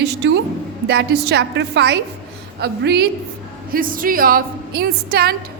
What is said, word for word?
two, that is chapter five, a brief history of instant